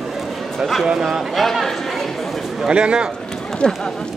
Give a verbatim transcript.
最初はな。あれやな。